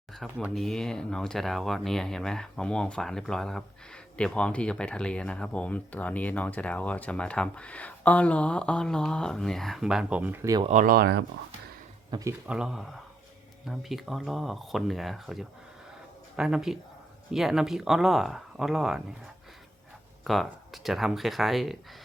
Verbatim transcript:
ครับวันนี้น้องจะดาวก็นี่เห็นไหมมะม่วงฝานเรียบร้อยแล้วครับเดี๋ยวพร้อมที่จะไปทะเลนะครับผมตอนนี้น้องจะดาวก็จะมาทำอ้อล้ออ้อล้อเนี่ยบ้านผมเรียกว่าอ้อล้อนะครับน้ำพริกอ้อล้อน้ำพริกอ้อล้อคนเหนือเขาจะป้าน้ำพริกแย่น้ำพริกอ้อล้ออ้อล้อเนี่ยก็จะทำคล้าย